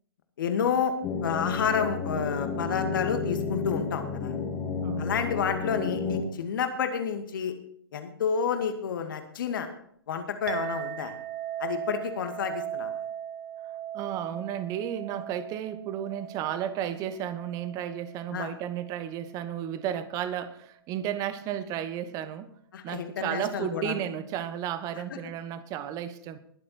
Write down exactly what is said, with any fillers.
ఎన్నో ఆహారం ఆహ్, పదార్థాలు తీసుకుంటూ ఉంటాం కదా! అవును. అలాంటి వాటిలోని నీకు చిన్నప్పటి నుంచి ఎంతో నీకు నచ్చిన వంటకం ఏమైనా ఉందా? అది ఇప్పటికీ కొనసాగిస్తున్నావా? ఆ! అవునండి. నాకైతే ఇప్పుడు నేను చాలా ట్రై చేశాను. నేను ట్రై చేశాను. ఆ! బయటన్ని ట్రై చేశాను. వివిధ రకాల ఇంటర్నేషనల్ ట్రై చేశాను. నాకు చాలా ఇంటర్నేషనల్ ఫుడ్డీ కూడాను. నేను. చాలా ఆహారం తినడం నాకు చాలా ఇష్టం.